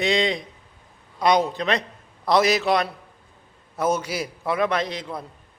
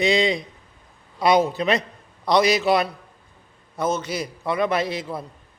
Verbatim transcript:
A เอาใช่ไหมเอา A ก่อนเอาโอเคเอาระบาย A ก่อน